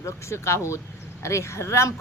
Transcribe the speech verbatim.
रक्षक आहोत. अरे हराम